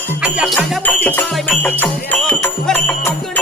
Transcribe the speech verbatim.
ஐயா கணபதி காலை மட்டி